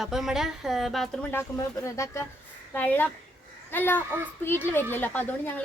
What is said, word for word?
അപ്പോൾ നമ്മുടെ ബാത്റൂം ഉണ്ടാക്കുമ്പോൾ ഇതൊക്കെ വെള്ളം നല്ല സ്പീഡിൽ വരില്ലല്ലോ. അപ്പോൾ അതുകൊണ്ട് ഞങ്ങൾ